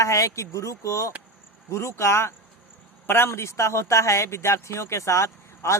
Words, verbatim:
है कि गुरु को गुरु का परम रिश्ता होता है विद्यार्थियों के साथ। और